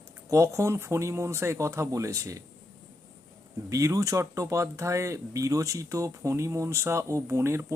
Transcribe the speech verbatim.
কখন ফণীমনসা এ কথা বলেছে? বীরু চট্টোপাধ্যায় বিরচিত ফণীমনসা ও বনের